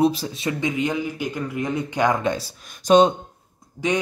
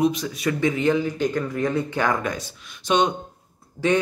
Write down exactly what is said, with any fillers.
groups should be really taken really care, guys. So they